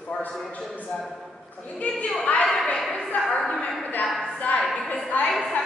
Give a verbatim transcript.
Far section, is that? You can do either, but here's the argument for that side, because I was having